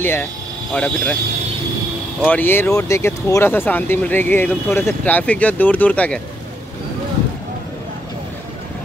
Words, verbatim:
लिया है और अभी रहा और ये रोड देख के थोड़ा सा शांति मिल रही है, एकदम थोड़े से ट्रैफिक जो दूर दूर तक है।